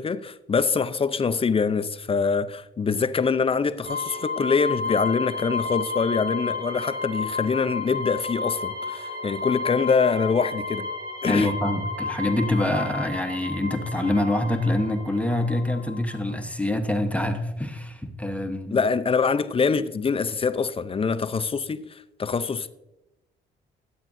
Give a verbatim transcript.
بس ما حصلش نصيب يعني لسه. فبالذات كمان ان انا عندي التخصص في الكليه مش بيعلمنا الكلام ده خالص، ولا بيعلمنا ولا حتى بيخلينا نبدا فيه اصلا. يعني كل الكلام ده انا لوحدي كده. ايوه فاهمك. الحاجات دي بتبقى يعني انت بتتعلمها لوحدك لان الكليه كده كده ما بتديكش غير الاساسيات، يعني انت عارف. أم، لا انا بقى عندي الكليه مش بتديني اساسيات اصلا. يعني انا تخصصي تخصص